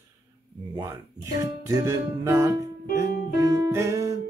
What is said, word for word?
One, you didn't knock and you